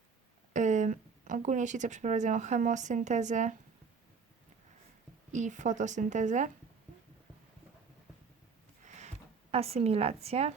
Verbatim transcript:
Yy, ogólnie siece przeprowadzają chemosyntezę i fotosyntezę. Asymilacja.